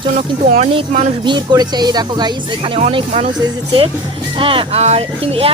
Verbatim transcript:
জন্য কিন্তু অনেক মানুষ ভিড় করেছে। এই দেখো গাইস, এখানে অনেক মানুষ এসেছে। হ্যাঁ, আর কিন্তু